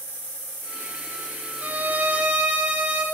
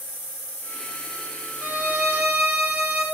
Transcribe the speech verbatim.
(no speech)